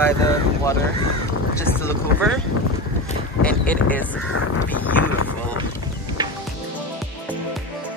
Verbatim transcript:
by the water just to look over, and it is beautiful.